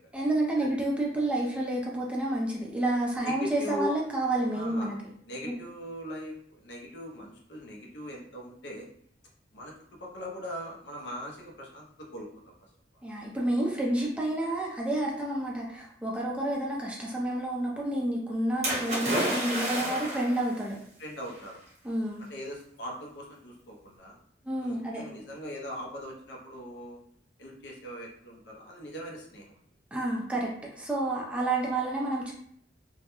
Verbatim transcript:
ఎందుకంటే negative people లైఫ్‌లో లేకపోతేనే మంచిది. ఇలా సహాయం చేసే నెగెటివ్ వాళ్ళే కావాలి ఆ! మెయిన్ మనకి. హ్మ్. నెగెటివ్ లైఫ్ నెగెటివ్ మనుషులు నెగెటివ్ ఎంత ఉంటే, మన చుట్టుపక్కల గూడా మన మానసిక ప్రశాంతత కోల్పోతాం ఫస్ట్ ఆఫ్ ఆల్. యాహ్! ఇప్పుడు మెయిన్ ఫ్రెండ్‌షిప్ అయినా అదే అర్థం అనమాట. ఒకరొకరు ఏదైనా కష్ట సమయంలో ఉన్నప్పుడు నేను నీకున్నాను తోడు అని నిలబడేవాడు ఫ్రెండ్ అవుతాడు. ఫ్రెండ్ అవుతారు. హ్మ్. అంటే ఏదో స్వార్థం కోసం చూసుకోకుండా, హ్మ్. అదే. నీకు నిజంగా ఏదో ఆపద వచ్చినప్పుడు హెల్ప్ చేసే వ్యక్తులుంటారు. అది నిజమైన స్నేహం. ఆ! కరెక్ట్. సో, అలాంటి వాళ్ళనే మనం